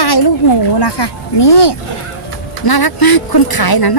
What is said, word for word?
ลูกหมูนะคะนี่น่ารักมากคนขายนะ